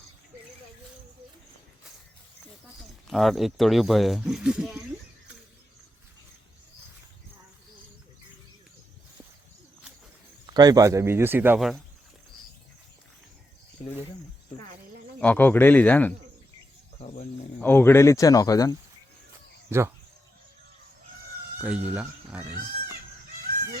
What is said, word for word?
আর એક તળિયું ભાઈ કઈ પાછળ બીજું સીતાફળ આખો ઉઘડેલી છે ને ઉઘડેલી જ છે ને આખો જન જો કઈ ગયેલા અરે